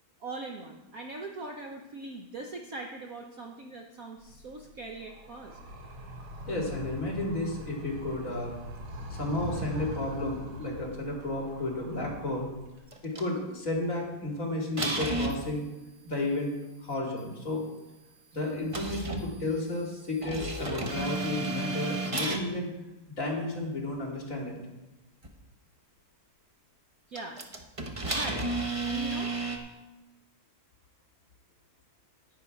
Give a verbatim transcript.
all in one. I never thought I would feel this excited about something that sounds so scary at first. Yes, and imagine this if you could uh, somehow send a problem, like a, send a probe to a black hole, it could send back information before crossing the event horizon. So the information could tell us secrets about gravity, matter, maybe even dimension we don't understand it. Yeah, right. And you know,